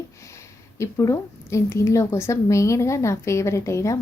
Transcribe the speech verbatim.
ఇప్పుడు నేను దీనిలో కోసం మెయిన్గా నా ఫేవరెట్ అయిన